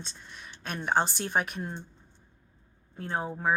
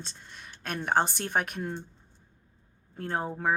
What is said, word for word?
and I'll see if I can, you know, merge